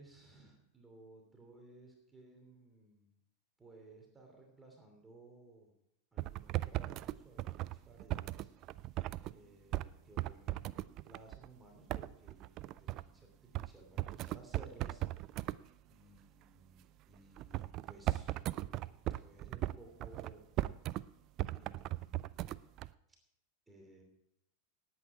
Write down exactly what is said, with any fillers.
Lo otro es que mm, puede estar reemplazando algunos trabajos o algunas tareas eh, que hoy la hacen humanos, porque la inteligencia artificial va a empezar a hacerlas y, y pues puede ser un poco eh,